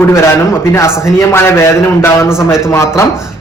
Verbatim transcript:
കൂടി വരാനും പിന്നെ അസഹനീയമായ വേദന ഉണ്ടാകുന്ന സമയത്ത് മാത്രം